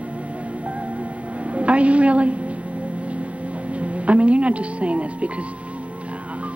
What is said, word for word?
Are you really? I mean, you're not just saying this because